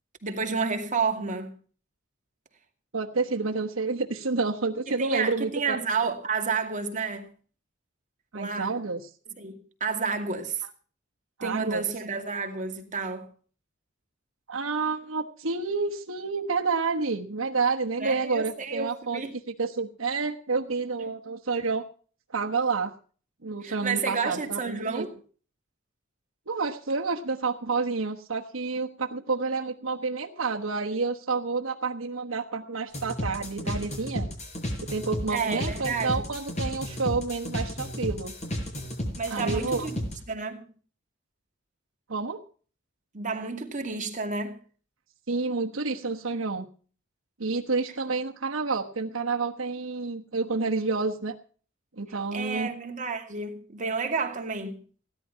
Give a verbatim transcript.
depois de uma reforma. Pode ter sido, mas eu não sei isso não. Que Assim, eu não tem, a- lembro que muito tem as, bem. au- as águas, né? As Lá, algas? não sei. As águas. Tem uma dancinha Águas? das águas e tal. Ah, sim, sim, verdade, verdade, lembrei É, eu agora. Tem sei, eu uma fonte que fui. fica super. É, eu vi no, no São João, estava lá, no São João do Mas ano você passado, gosta de estava São bem bonito. João? Gosto, eu gosto de dançar o forrozinho, só que o Parque do Povo ele é muito movimentado, aí eu só vou na parte de mandar a parte mais da tarde, tardezinha, que tem pouco É, é movimento, ou então verdade. quando tem um show menos mais tranquilo. Mas dá Aí eu muito vou. turista, né? Como? Dá muito turista, né? Sim, muito turista no São João. E turista também no carnaval, porque no carnaval tem encontros religiosos, né? É Então, verdade. Bem legal também.